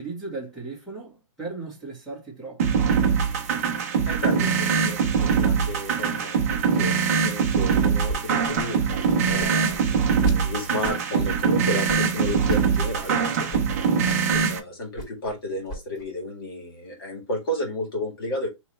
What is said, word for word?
L'utilizzo del telefono per non stressarti troppo. Gli smartphone, comunque la tecnologia in generale, sempre più parte delle nostre vite, quindi è un qualcosa di molto complicato e